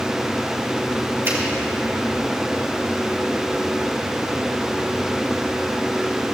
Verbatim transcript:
(no speech)